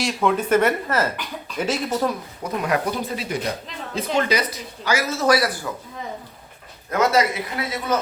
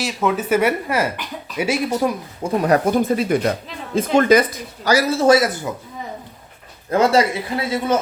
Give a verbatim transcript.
Forty seven হ্যাঁ এটাই কি প্রথম প্রথম হ্যাঁ প্রথম সেটই তো এটা স্কুল টেস্ট আগেরগুলো তো হয়ে গেছে সব। এবার দেখ এখানে যেগুলো